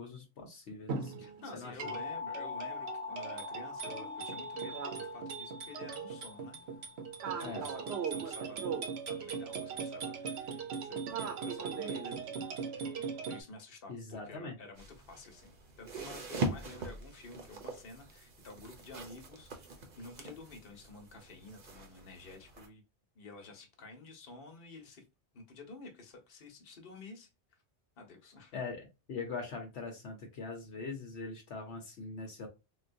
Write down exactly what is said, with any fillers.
Os possíveis, assim. Não, assim, eu lembro, eu lembro que quando eu era criança, eu, eu tinha muito medo do fato disso, porque ele era um som, né? Ah, é, tá, tô, mas tô. Ah, isso dele. Isso me assustava. Exatamente. Era, era muito fácil, assim. Tanto que eu mais lembro de algum filme, que uma cena, e tá um grupo de amigos, e não podia dormir, então eles tomando cafeína, tomando energético, e, e ela já se caindo de sono, e ele se, não podia dormir, porque se, se, se dormisse, adeus. É, e eu achava interessante que às vezes eles estavam assim nesse